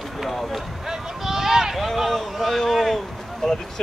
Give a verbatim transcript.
Brawo. Grają, grają. Ale